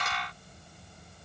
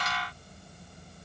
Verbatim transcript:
(no speech)